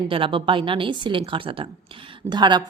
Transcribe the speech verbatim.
প্যান্ডেলাबो बायनानै सिलिं खारजादों। धारा